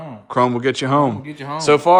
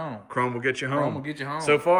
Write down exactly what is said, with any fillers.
Chrome will get you home. Chrome will get you home. So far,